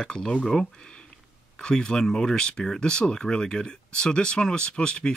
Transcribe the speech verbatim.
logo, Cleveland Motor Spirit. This will look really good. So this one was supposed to be